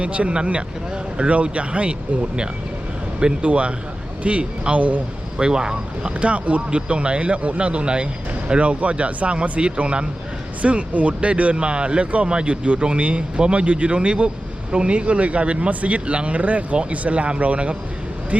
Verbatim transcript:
เช่นนั้นเนี่ยเราจะให้อูฐเนี่ยเป็นตัวที่เอาไปวางถ้าอูฐหยุดตรงไหนแล้วอูฐนั่งตรงไหนเราก็จะสร้างมัสยิดตรงนั้นซึ่งอูฐได้เดินมาแล้วก็มาหยุดอยู่ตรงนี้พอมาหยุดอยู่ตรงนี้ปุ๊บตรงนี้ก็เลยกลายเป็นมัสยิดหลังแรกของอิสลามเรานะครับที่